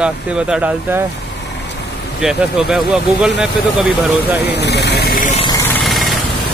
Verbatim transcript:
रास्ते बता डालता है जैसा सुबह हुआ। गूगल मैप पे तो कभी भरोसा ही नहीं करना चाहिए।